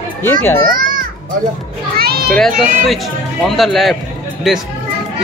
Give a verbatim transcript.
ये क्या है? Press the switch on the left disk.